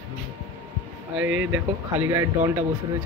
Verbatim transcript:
আর এই দেখো খালি গায়ের ডনটা বসে রয়েছে।